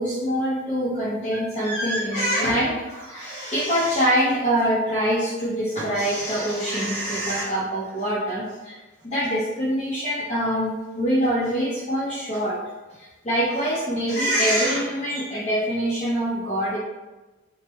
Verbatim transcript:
small to contain something infinite. If a child uh, tries to describe the ocean with a cup of water, the discrimination um, will always fall short. Likewise, maybe every human definition of God